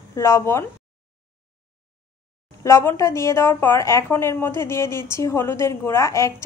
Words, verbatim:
লবণ লবণটা দিয়ে দেওয়ার পর এখন এর মধ্যে দিয়ে দিচ্ছি হলুদের গুঁড়া এক